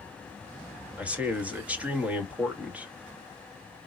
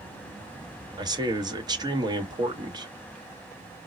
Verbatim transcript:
I say it is extremely important